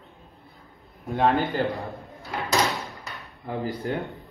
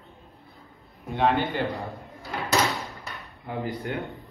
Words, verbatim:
मिलाने के बाद अब इसे